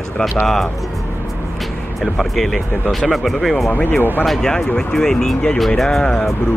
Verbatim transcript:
Se trata el Parque del Este. Entonces me acuerdo que mi mamá me llevó para allá, yo vestido de ninja, yo era brutal.